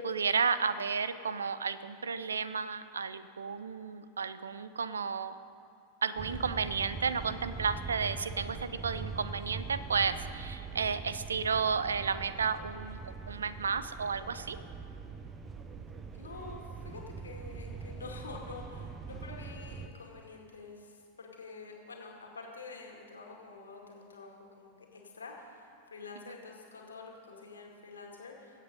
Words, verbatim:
pudiera haber como algún problema, algún, algún como algún inconveniente, no contemplaste de si tengo este tipo de inconveniente, pues eh, estiro eh, la meta un, un mes más o algo así. No, fíjate que no, no, no preví inconvenientes, porque, bueno, aparte de mi trabajo, como otro trabajo como que extra, freelancer, entonces con todo lo que consigue en freelancer,